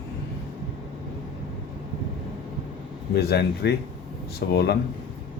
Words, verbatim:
mesentery, swollen,